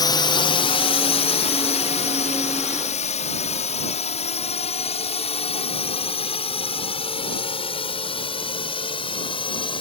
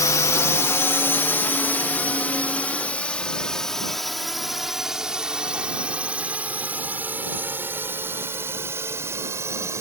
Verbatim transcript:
(no speech)